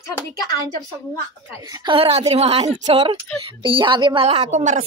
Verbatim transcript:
jam tiga ancur semua guys. Ora terima hancur. Piye malah aku meres